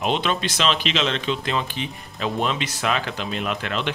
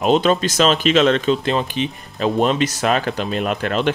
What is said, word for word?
A outra opção aqui, galera, que eu tenho aqui é o Wan-Bissaka, também lateral